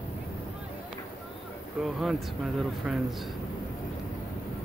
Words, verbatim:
Go hunt, my little friends.